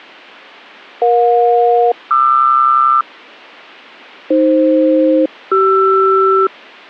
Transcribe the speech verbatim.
(no speech)